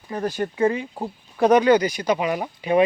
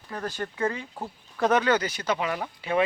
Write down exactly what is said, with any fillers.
नाही तर शेतकरी खूप कदरले होते सीताफळाला ठेवायला.